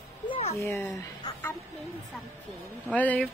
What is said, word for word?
No. Yeah. I I'm playing something. What are you